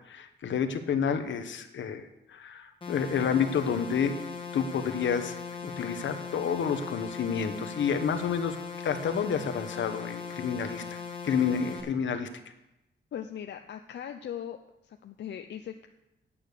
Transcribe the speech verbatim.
El derecho penal es eh, el ámbito donde tú podrías utilizar todos los conocimientos y más o menos hasta dónde has avanzado en criminalista, crimin- criminalística. Pues mira, acá yo, o sea, como te dije, hice